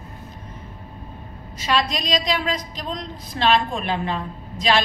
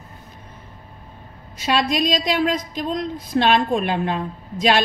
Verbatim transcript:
সাত জ্বালিয়াতে আমরা কেবল স্নান করলাম না, জাল